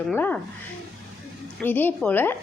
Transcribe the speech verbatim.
இதே போல்